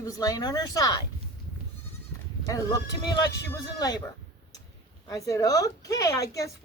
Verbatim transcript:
She was laying on her side. And it looked to me like she was in labor. I said, okay, I guess